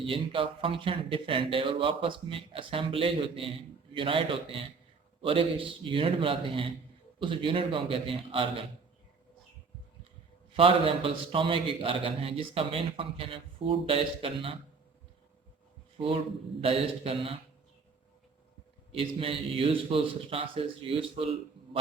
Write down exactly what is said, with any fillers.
जिनका function different है और वापस में असेंबलेज होते हैं, यूनाइट होते हैं और एक यूनिट बनाते हैं, उस यूनिट को हम कहते हैं आर्गन। फॉर एग्जांपल स्टोमक एक आर्गन है जिसका मेन फंक्शन है फूड डाइजेस्ट करना, फूड डाइजेस्ट करना। इसमें यूजफुल सब्सटेंसेस, यूजफुल